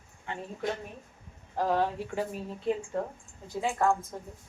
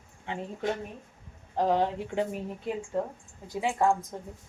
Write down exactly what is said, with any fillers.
आणि इकडं मी इकडं मी हे केलं तर म्हणजे नाही का आमचं हे